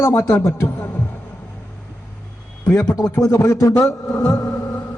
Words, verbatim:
മാറ്റാൻ പറ്റും. പ്രിയപ്പെട്ട മുഖ്യമന്ത്രി പറഞ്ഞിട്ടുണ്ട്,